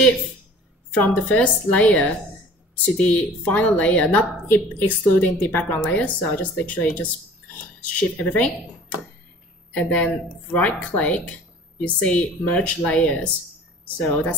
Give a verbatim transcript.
shift from the first layer to the final layer, not excluding the background layer. So just literally just shift everything. And then right click, you see merge layers. So that's